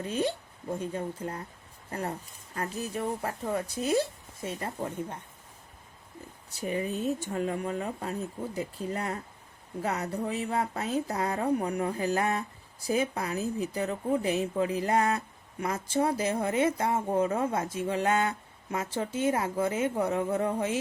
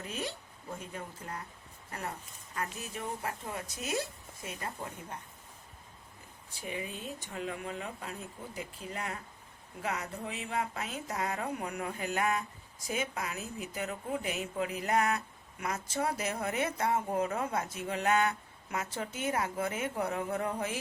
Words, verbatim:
ବହି ଯାଉଥିଲା। ଚାଲ ଆଜି ଯେଉଁ ପାଠ ଅଛି ସେଇଟା ପଢ଼ିବା। ଛେଳି ଝଲମଲ ପାଣିକୁ ଦେଖିଲା, ଗାଧୋଇବା ପାଇଁ ତାର ମନ ହେଲା। ସେ ପାଣି ଭିତରକୁ ଡେଇଁ ପଡ଼ିଲା। ମାଛ ଦେହରେ ତା ଗୋଡ଼ ବାଜିଗଲା। ମାଛଟି ରାଗରେ ଗରଗର ହୋଇ